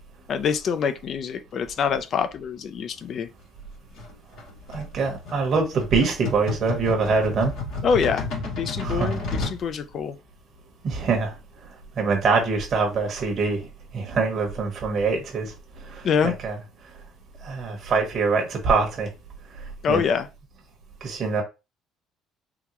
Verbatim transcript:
Uh, they still make music, but it's not as popular as it used to be. I get. I love the Beastie Boys though. Have you ever heard of them? Oh yeah, Beastie Boys. Beastie Boys are cool. Yeah, like my dad used to have their C D. He like lived them from the eighties. Yeah. Like a, a Fight for Your Right to Party. Oh yeah. Because you know.